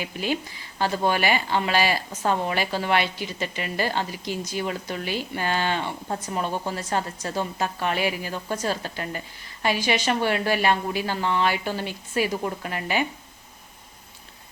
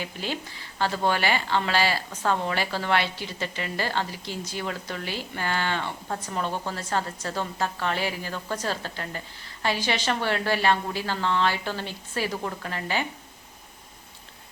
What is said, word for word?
വേപ്പിലയും അതുപോലെ നമ്മളെ സവോളയൊക്കെ ഒന്ന് വഴറ്റിയെടുത്തിട്ടുണ്ട്. അതിലേക്ക് ഇഞ്ചി വെളുത്തുള്ളി പച്ചമുളകൊക്കെ ഒന്ന് ചതച്ചതും തക്കാളി അരിഞ്ഞതൊക്കെ ചേർത്തിട്ടുണ്ട്. അതിനുശേഷം വീണ്ടും എല്ലാം കൂടി നന്നായിട്ടൊന്ന് മിക്സ് ചെയ്ത് കൊടുക്കണുണ്ട്.